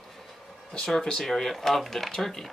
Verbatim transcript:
the surface area of the turkey.